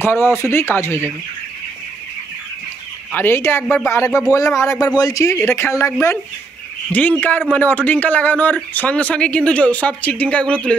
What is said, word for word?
ঘরোয়া ওষুধেই কাজ হয়ে যাবে। আর এইটা একবার আরেকবার বললাম, আর একবার বলছি, এটা খেয়াল রাখবেন, ডিঙ্কার মানে অটো ডিঙ্কার লাগানোর সঙ্গে সঙ্গে কিন্তু সব চিক ডিঙ্কারগুলো তুলে